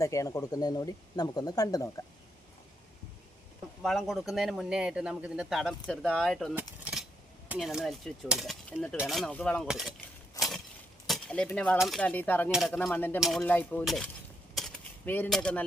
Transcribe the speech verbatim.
ഇതൊക്കെയാണ് കൊടുക്കുന്നതിനോടി നമുക്കൊന്ന് കണ്ടു നോക്കാം. വളം കൊടുക്കുന്നതിന് മുന്നേ ആയിട്ട് നമുക്കിതിൻ്റെ തടം ചെറുതായിട്ടൊന്ന് ഇങ്ങനെ ഒന്ന് വലിച്ചു വെച്ച് കൊടുക്കാം. എന്നിട്ട് വേണം നമുക്ക് വളം കൊടുക്കാൻ. അല്ലെങ്കിൽ പിന്നെ വളം ഈ തറഞ്ഞു കിടക്കുന്ന മണ്ണിൻ്റെ മുകളിലായി പോവില്ലേ, വേരിനൊക്കെ നല്ല